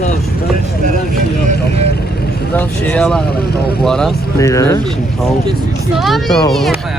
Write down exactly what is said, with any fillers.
Şuradan, şuradan bir şey yok. Şuradan şeyi alalım tavuklara. Neler? Tavuk. Tamam.